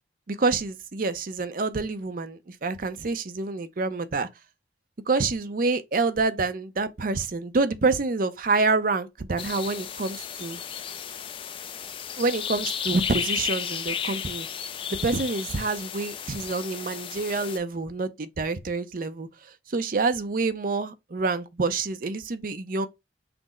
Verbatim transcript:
because she's yes, she's an elderly woman. If I can say she's even a grandmother, because she's way elder than that person, though the person is of higher rank than her when it comes to when it comes to positions in the company. The person is has way she's on a managerial level, not the directorate level. So she has way more rank, but she's a little bit young